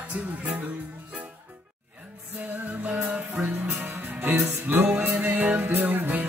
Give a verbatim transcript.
to heroes. The answer, my friend, is blowing in the wind.